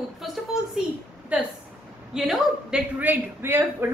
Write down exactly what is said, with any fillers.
First of all, see this, you know, that red, we have